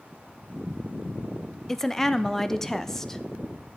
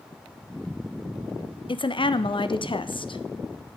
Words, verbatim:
It's an animal I detest.